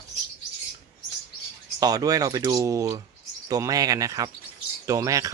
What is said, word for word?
ต่อด้วยเราไปดูตัวแม่กันนะครับตัวแม่